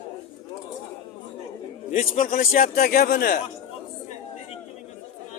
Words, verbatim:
Nechi pul qilishyapti aka buni?